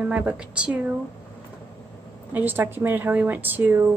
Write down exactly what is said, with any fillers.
In my book two, I just documented how we went to